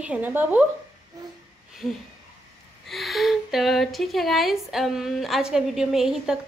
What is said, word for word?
है ना बाबू। तो ठीक है गाइस, आज का वीडियो में यही तक